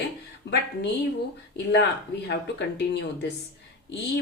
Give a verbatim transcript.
but ನೀವು ಇಲ್ಲ we have to continue this, ಈ